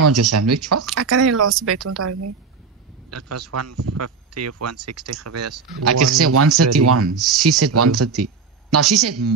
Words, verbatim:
Someone just hem, weet je wat? Ik kan geen laatste beton daar niet. That was one fifty of one sixty geweest. I could say one thirty-one. She said one thirty. No, she said